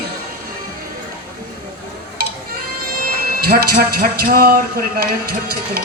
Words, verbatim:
ঝরঝর ঝরঝর করে নয়ন ঝরছে।